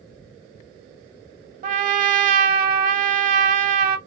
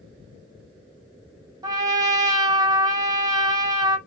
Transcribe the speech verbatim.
(no speech)